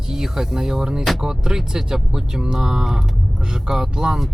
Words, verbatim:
їхати на Яворницького тридцять, а потім на ЖК Атлант